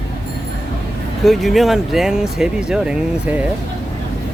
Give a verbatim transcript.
그 유명한 랭셉이죠. 랭셉.